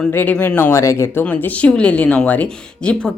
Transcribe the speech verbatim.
readymade नऊवाऱ्या घेतो, म्हणजे शिवलेली नऊवारी जी फक्त